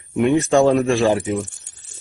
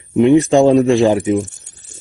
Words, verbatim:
Мені стало не до жартів.